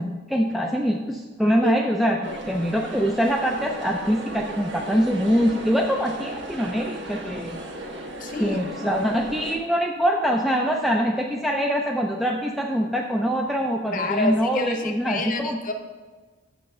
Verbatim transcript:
Que en casa mi pues, problema de ellos, o sea, que a mí lo que me gusta es la parte artística, que compartan su música, igual como aquí en Latinoamérica, que, sí. que pues, la verdad aquí no le importa, o sea, o sea, la gente aquí se alegra o sea, cuando otro artista se junta con otro, o cuando claro, tienen novio, sí, así como,